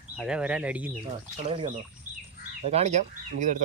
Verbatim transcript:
അതെ വരാൻ അടിക്കുന്നുണ്ടോ? കാണിക്കാം, നമുക്കിതെടുത്ത്